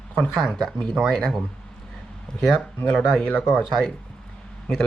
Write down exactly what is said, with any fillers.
ค่อนข้างจะมีน้อยนะผมโอเคครับเมื่อเราได้อย่างนี้เราก็ใช้